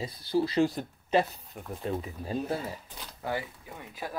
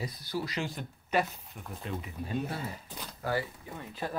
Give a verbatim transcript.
This sort of shows the depth of the building then, doesn't it? Like, I mean, check that.